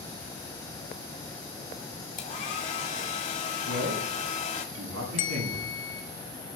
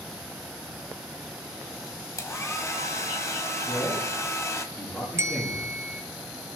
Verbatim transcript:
Well, do not be angry.